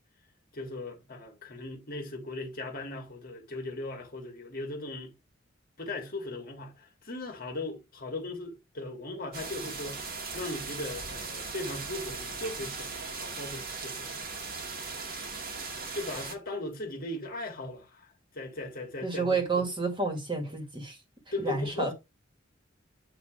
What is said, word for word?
就说呃，可能类似国内加班呐、或者九九六啊，或者有有这种不太舒服的文化。真正好的好的公司的文化，它就是说让你觉得呃非常舒服，你就可以选择好好的就就把它当做自己的一个爱好吧，在在在在就是在为公司奉献自己，对，不不不燃烧。